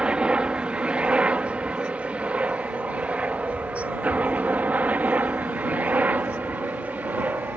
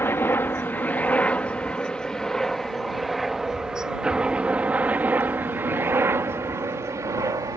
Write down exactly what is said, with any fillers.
(no speech)